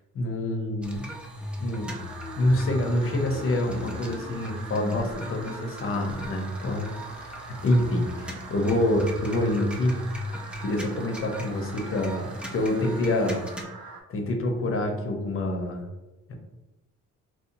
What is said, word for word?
Não, não, não, chega, não chega a ser uma coisa assim, fala, nossa, tão necessário, né? Então, enfim, eu vou, eu vou indo aqui, queria só comentar com você pra, que eu tentei, a, tentei procurar aqui alguma,